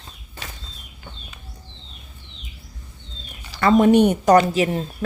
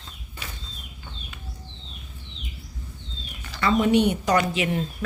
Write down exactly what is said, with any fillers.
เอามื้อนี้ตอนเย็น